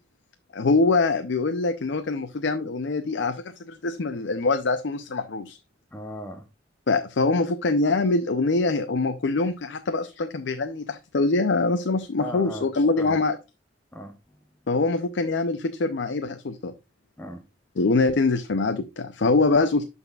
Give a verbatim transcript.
هو بيقول لك ان هو كان المفروض يعمل الاغنيه دي، على فكره افتكرت اسم الموزع اسمه نصر محروس. اه ف- فهو المفروض كان يعمل اغنيه، هم كلهم كان- حتى بقى سلطان كان بيغني تحت توزيع نصر مس- اه محروس، هو اه كان ماضي معاهم اه عقد. اه فهو المفروض كان يعمل فيتشر مع ايه، بهاء سلطان، اه الاغنيه تنزل في ميعاد وبتاع، فهو بقى سلطان